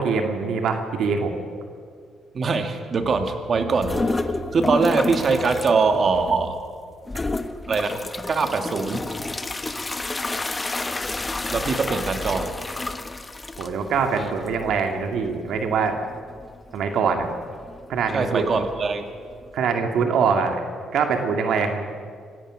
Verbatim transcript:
เกมนี่ป่ะ พี ดี เอ หก ไม่เดี๋ยวก่อนไว้ก่อนคือตอนแรกพี่ใช้การ์ดจออ๋ออะไรนะเก้าแปดศูนย์แล้วพี่ก็เปลี่ยนการ์ดจอโอ้เดี๋ยวเก้าแปดศูนย์ก็ยังแรงนะพี่ไม่ถึงว่าสมัยก่อนอ่ะขนาดใช่สมัยก่อนแรงขนาดหนึ่งศูนย์ออกอ่ะเก้าแปดศูนย์ยังแรง